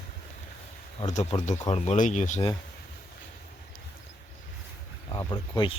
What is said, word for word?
અડધો પડધું ખડ બળી ગયું છે. આપણે કોઈ